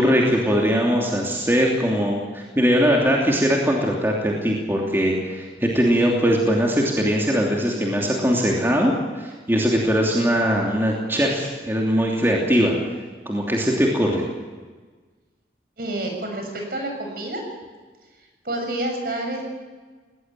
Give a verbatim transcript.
ocurre que podríamos hacer como, mira, yo la verdad quisiera contratarte a ti porque he tenido pues buenas experiencias las veces que me has aconsejado y yo sé que tú eres una, una chef, eres muy creativa. ¿Cómo que se te ocurre? Eh, con respecto a la comida, podrías dar